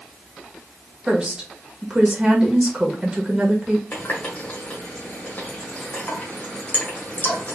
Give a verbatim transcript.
First, he put his hand in his coat and took another paper.